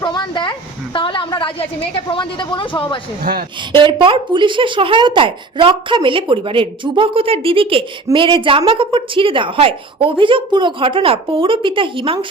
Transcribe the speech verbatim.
প্রমাণ দেয় তাহলে আমরা রাজি আছি। মেয়েকে প্রমাণ দিতে বলুন সহবাসে। এরপর পুলিশের সহায়তায় রক্ষা মেলে পরিবারের। যুবক ও তার দিদিকে মেরে জামা কাপড় ছিঁড়ে দেওয়া হয়। অভিযোগ পুরো ঘটনা পৌরপিতা হিমাংশু